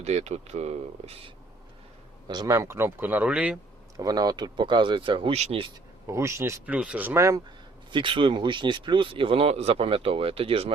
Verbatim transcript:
Тут ось жмемо кнопку на рулі, вона тут показується гучність, гучність плюс жмемо, фіксуємо гучність плюс і воно запам'ятовує. Тоді жмемо